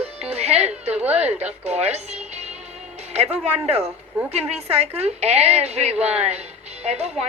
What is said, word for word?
To help the world, of course. Ever wonder who can recycle? Everyone. Ever wonder